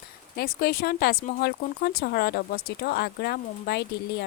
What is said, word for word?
Next question, Taj Mahal কোনখন চহৰত অৱস্থিত? আগ্ৰা, মুম্বাই, দিল্লী